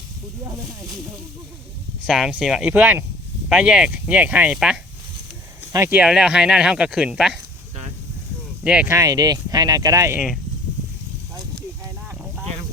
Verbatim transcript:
สามสี่วันอีเพื่อนป้าแยกแยกให้ปะถ้าเกี่ยวแล้วให้นั่นเท่ากับขืนปะแยกให้ดิให้นั่นก็ได้เอง